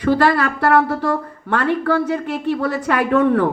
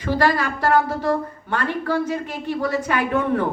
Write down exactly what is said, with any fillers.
সুতরাং আপনারা অন্তত মানিকগঞ্জের কে কি বলেছে আই ডোন্ট নো,